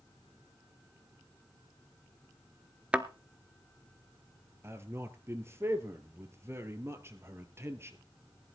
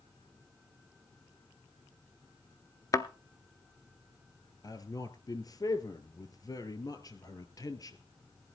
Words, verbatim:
I've not been favored with very much of her attention.